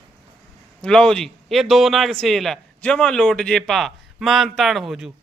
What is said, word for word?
ਲਓ ਜੀ ਇਹ ਦੋ ਨਾਗ ਸੇਲ ਹੈ, ਜਮਾਂ ਲੋਟ ਜੇ ਪਾ, ਮਾਨ ਤਾਨ ਹੋ ਜੂ।